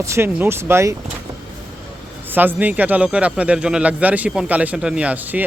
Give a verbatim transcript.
হচ্ছে নুটস বাই সাজনি ক্যাটালগের আপনাদের জন্য লাক্সারি শিপন কালেকশনটা নিয়ে আসছি।